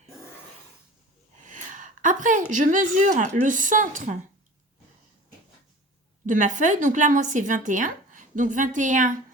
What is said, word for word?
Après, je mesure le centre de ma feuille. Donc là, moi, c'est vingt et un. Donc vingt et un